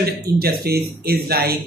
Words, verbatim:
injustice is like